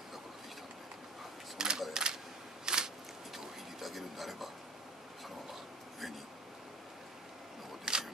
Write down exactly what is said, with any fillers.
なことできたので、その中で糸を引いていただけるんであればそのまま上に登っていける